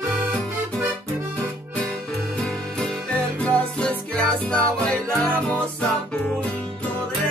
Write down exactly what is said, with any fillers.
El caso es que hasta bailamos a punto de